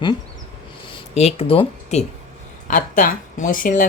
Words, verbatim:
एक दोन तीन. आत्ता मशीनला